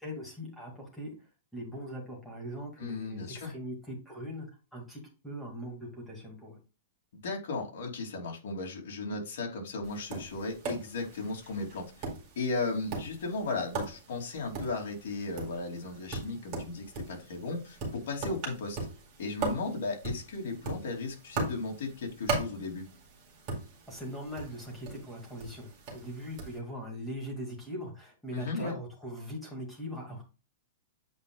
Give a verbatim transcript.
t'aide aussi à apporter les bons apports. Par exemple, Mmh, bien les sûr. extrémités prunes impliquent, eux, un manque de potassium pour eux. D'accord, OK, ça marche. Bon, bah, je je note ça, comme ça, au moins, je saurai exactement ce qu'ont mes plantes et hem, justement, voilà, donc je pensais un peu arrêter, heu, voilà, les engrais chimiques, comme tu me disais que c'était pas très bon, pour passer au compost et je me demande, bah, est-ce que les plantes, elles risquent, tu sais, de manquer de quelque chose au début? Alors, c'est normal de s'inquiéter pour la transition. Au début, il peut y avoir un léger déséquilibre, mais la Mmh mh, terre ouais. retrouve vite son équilibre.